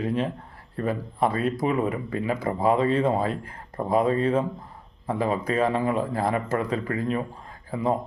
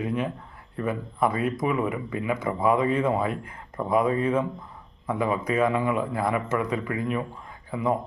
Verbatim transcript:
കഴിഞ്ഞ് ഇവൻ അറിയിപ്പുകൾ വരും. പിന്നെ പ്രഭാതഗീതമായി. പ്രഭാതഗീതം നല്ല ഭക്തിഗാനങ്ങൾ ജ്ഞാനപ്പഴത്തിൽ പിഴിഞ്ഞു എന്നോ